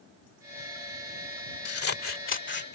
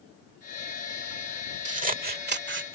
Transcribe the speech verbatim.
(no speech)